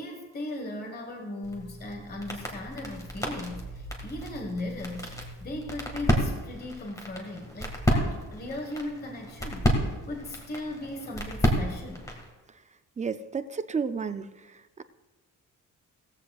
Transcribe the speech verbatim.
If they learn our moods and understand our feelings, even a little, they could be this pretty comforting. Like, but real human connection would still be something special. Yes, that's a true one.